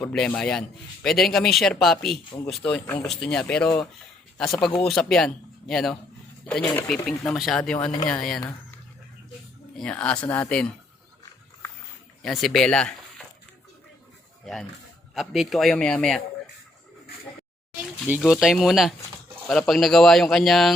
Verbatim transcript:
problema yan. Pwede rin kaming share puppy kung gusto, kung gusto niya. Pero nasa pag-uusap yan. Yan o. Ito nyo, nagpipink na masyado yung ano niya. Ayan o. Yan yung aso natin. Yan si Bella. Yan. Update ko kayo maya maya. Ligo tayo muna. Para pag nagawa yung kanyang